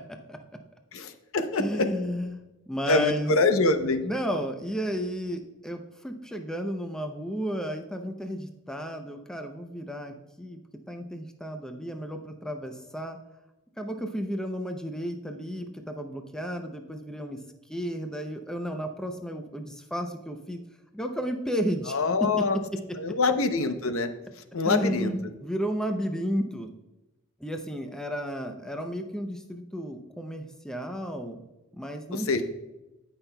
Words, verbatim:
É muito Mas corajoso, hein. não, e aí eu fui chegando numa rua, aí estava interditado, eu: "Cara, eu vou virar aqui, porque tá interditado ali, é melhor para atravessar". Acabou que eu fui virando uma direita ali, porque estava bloqueado, depois virei uma esquerda, aí eu eu: "Não, na próxima eu eu disfarço o que eu fiz". Acabou que eu me perdi. Nossa, um labirinto, né, um labirinto. Virou um labirinto. E assim, era era meio que um distrito comercial, mas Ou não seja